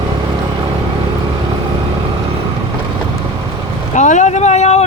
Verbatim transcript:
Kala naman ayaw